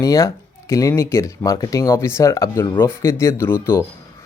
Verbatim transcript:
নিয়া ক্লিনিকের marketing officer Abdul রফকে দিয়ে দ্রুত